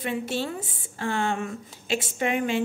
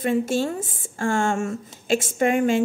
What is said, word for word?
different things, um, experiment